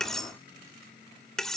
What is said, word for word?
(no speech)